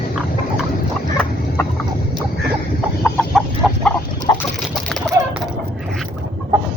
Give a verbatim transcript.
(no speech)